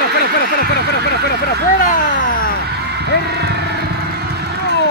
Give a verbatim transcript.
¡Fuera, fuera, fuera, fuera, fuera, fuera, fuera, fuera, fuera!